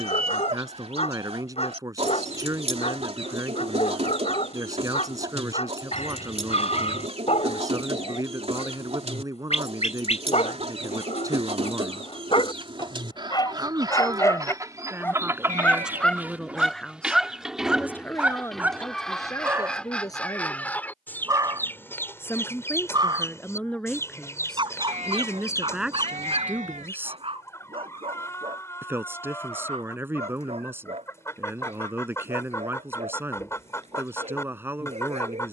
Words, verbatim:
and passed the whole night arranging their forces, cheering the men, and preparing for the move. Their scouts and skirmishers kept watch on the northern camp, and the Southerners believed that while they had whipped only one army the day before, they could whip two on the morrow. Come, children! Grandpapa emerged from the little old house. We must hurry on, else we shall get through this island. Some complaints were heard among the ratepayers, and even Mister Baxter was dubious. He felt stiff and sore in every bone and muscle, and although the cannon and rifles were silent, there was still a hollow roaring in his